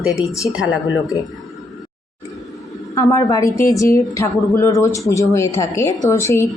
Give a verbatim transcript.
দিচ্ছি থালাগুলোকে। আমার বাড়িতে যে ঠাকুরগুলো রোজ পুজো হয়ে থাকে, তো সেই